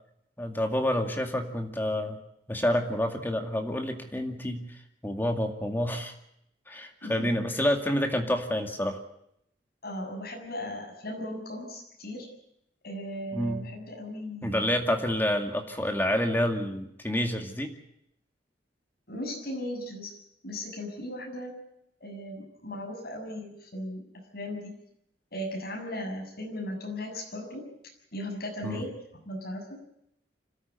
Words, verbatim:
ده بابا لو شافك وانت مشاعرك مرهفة كده هبقول لك انتي وبابا وماما. خلينا بس، لا الفيلم ده كان تحفة يعني الصراحة. اه، وبحب افلام روم كومز كتير. أه مم. وبحب قوي. ده اللي هي بتاعت ال- الأطفال العيال اللي هي التينيجرز دي. مش تينيجرز، بس كان في واحدة أه معروفة قوي في الافلام دي. أه كانت عاملة فيلم مع توم هانكس برضو. You have got a مم. mail، لو تعرفه.